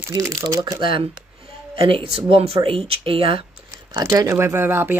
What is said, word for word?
beautiful, look at them. And it's one for each ear. I don't know whether I'll be